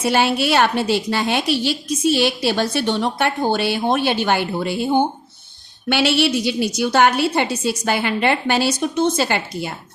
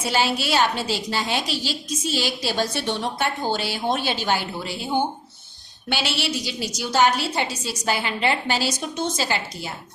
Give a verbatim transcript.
चलाएंगे आपने देखना है कि ये किसी एक टेबल से दोनों कट हो रहे हों या डिवाइड हो रहे हों। मैंने ये डिजिट नीचे उतार ली, थर्टी सिक्स बाई हंड्रेड, मैंने इसको टू से कट किया।